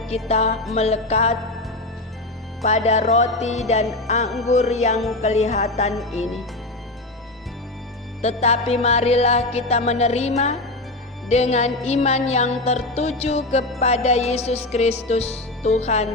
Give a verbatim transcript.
kita melekat pada roti dan anggur yang kelihatan ini. Tetapi marilah kita menerima dengan iman yang tertuju kepada Yesus Kristus Tuhan